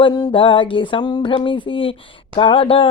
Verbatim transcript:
ಒಂದಾಗಿ ಸಂಭ್ರಮಿಸಿ ಕಾಡ